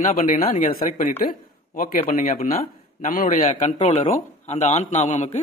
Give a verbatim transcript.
என்ன பண்றீங்கன்னா நீங்க அதை செலக்ட் பண்ணிட்டு ஓகே பண்ணீங்க அப்படின்னா நம்மளுடைய கண்ட்ரோலரும் அந்த ஆண்டனாவும் நமக்கு